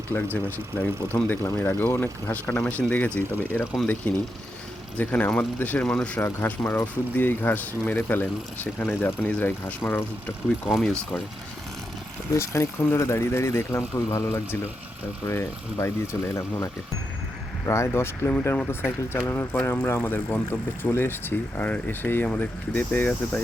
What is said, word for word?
লাগছে মেশিনটা, আমি প্রথম দেখলাম। এর আগেও অনেক ঘাস কাটা মেশিন দেখেছি, তবে এরকম দেখিনি, যেখানে আমাদের দেশের মানুষরা ঘাস মারা ওষুধ দিয়েই ঘাস মেরে ফেলেন, সেখানে জাপানিজরা এই ঘাস মারা ওষুধটা খুবই কম ইউজ করে। তো বেশ খানিকক্ষণ ধরে দাঁড়িয়ে দাঁড়িয়ে দেখলাম, খুবই ভালো লাগছিলো। তারপরে বাই দিয়ে চলে এলাম মোনাকে। প্রায় দশ কিলোমিটার মতো সাইকেল চালানোর পরে আমরা আমাদের গন্তব্যে চলে এসেছি, আর এসেই আমাদের খিদে পেয়ে গেছে, তাই